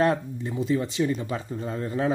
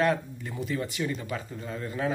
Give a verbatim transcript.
le motivazioni da parte della Ternana